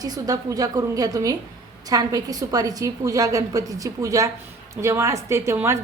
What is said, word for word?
ची सुद्धा पूजा करून घ्या तुम्ही छानपैकी. सुपारीची पूजा, गणपतीची पूजा जेव्हा असते तेव्हाच